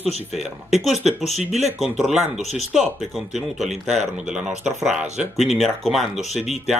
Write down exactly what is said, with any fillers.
si ferma. E questo è possibile controllando se stop è contenuto all'interno della nostra frase, quindi mi raccomando, se dite